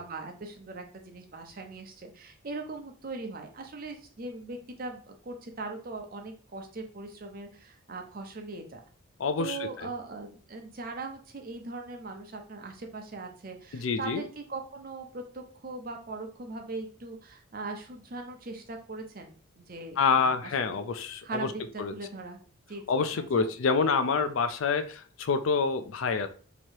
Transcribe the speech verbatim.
বাবা এত সুন্দর একটা জিনিস বাসায় নিয়ে এসছে। এরকম তৈরি হয়। আসলে যে ব্যক্তিটা করছে তারও তো অনেক কষ্টের পরিশ্রমের আ ফসলই এটা। তো অবশ্যই তাই। আ আ যারা হচ্ছে এই ধরনের মানুষ আপনার আশেপাশে আছে, জি, জি। তাদেরকে কখনো প্রত্যক্ষ বা পরোক্ষভাবে একটু আ শুধরানোর চেষ্টা করেছেন? যে আ আ হ্যাঁ, আসলে অবশ্য খারাপ অবশ্যই দিকটা তুলে করেছি। ধরা? জি, জি। অবশ্যই আচ্ছা। করেছি। যেমন আমার বাসায় ছোট ভাই আ